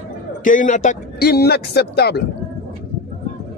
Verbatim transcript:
qui est une attaque inacceptable.